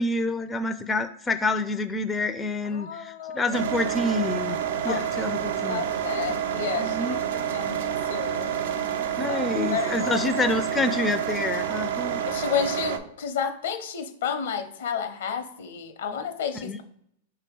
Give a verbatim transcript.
you. I got my psycho psychology degree there in twenty fourteen. Yeah, twenty fourteen. Okay. Yeah. Mm-hmm. Nice. And so she said it was country up there. Uh-huh. She when she, because I think she's from like Tallahassee. I want to say she's